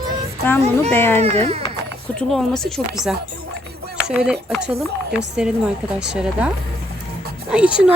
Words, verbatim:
Ben bunu beğendim. Kutulu olması çok güzel. Şöyle açalım, gösterelim arkadaşlara da. Ha, içi